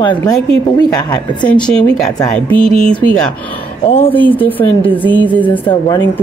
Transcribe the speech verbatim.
As black people, we got hypertension, we got diabetes, we got all these different diseases and stuff running through